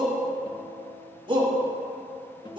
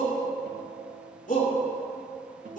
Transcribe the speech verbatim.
Oh!